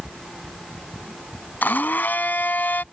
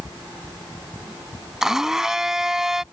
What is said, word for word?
(no speech)